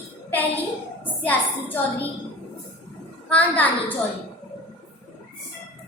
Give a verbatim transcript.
पहली सियासी चौधरी, खानदानी चौधरी।